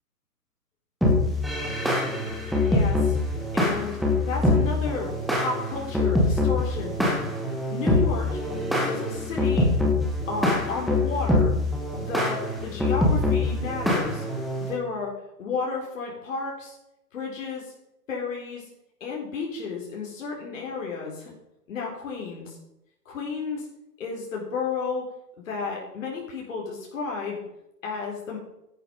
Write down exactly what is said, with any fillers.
Yes, and that's another pop culture distortion. New York is a city um, on the water. The, the geography matters. There are waterfront parks, bridges, ferries, and beaches in certain areas. Now, Queens. Queens is the borough that many people describe as the